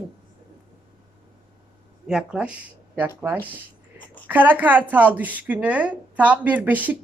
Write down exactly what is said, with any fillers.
Yaklaş, yaklaş. Kara kartal düşkünü, tam bir beşik